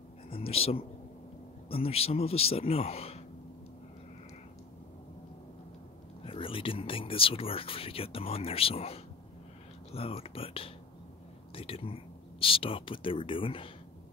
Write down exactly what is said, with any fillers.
And then there's some, then there's some of us that know. I really didn't think this would work to get them on there so loud, but they didn't stop what they were doing.